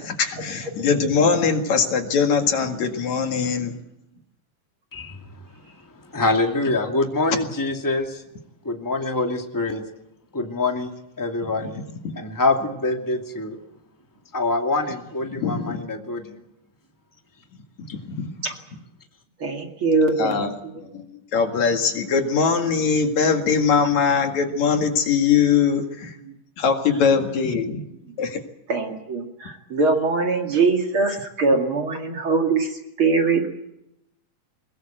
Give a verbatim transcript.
Good morning, Pastor Jonathan. Good morning. Hallelujah. Good morning, Jesus. Good morning, Holy Spirit. Good morning, everybody. And happy birthday to our one and only Mama in the building. Thank you. Uh, God bless you. Good morning, birthday Mama. Good morning to you. Happy birthday. Thank you. Good morning, Jesus. Good morning, Holy Spirit.